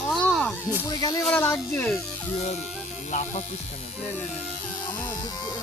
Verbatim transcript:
উপরে গেলে এবারে লাগছে লাফাচ্ছিস কেন?